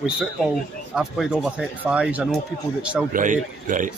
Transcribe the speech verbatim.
with football, I've played over thirty-fives. I know people that still play right, right.